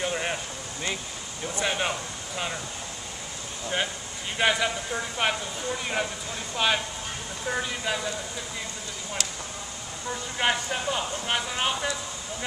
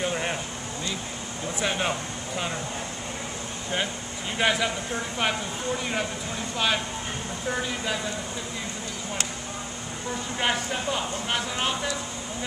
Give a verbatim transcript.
The other half. Me? What's that? No. Connor. Okay? So you guys have the thirty-five to the forty, you have the twenty-five to the thirty, you guys have the fifteen to the twenty. The first two guys step up. One guy's on offense,